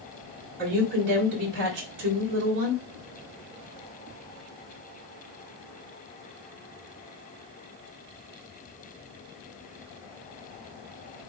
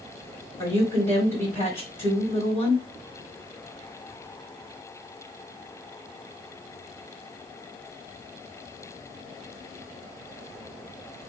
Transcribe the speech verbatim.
Are you condemned to be patched too, little one?